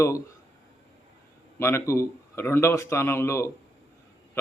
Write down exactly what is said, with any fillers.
మనకు రెండవ స్థానంలో